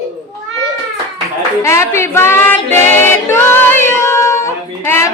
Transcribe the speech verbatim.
Happy birthday to you. Happy